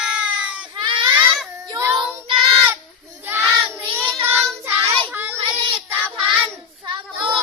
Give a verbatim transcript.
ยุงกัดอย่างนี้ต้องใช้ผลิตภัณฑ์